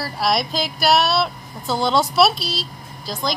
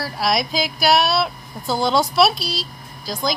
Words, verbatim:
I picked out, it's a little spunky, just like